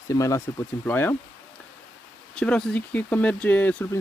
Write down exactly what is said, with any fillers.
se mai lasă puțin ploaia. Ce vreau să zic e că merge surprinzător.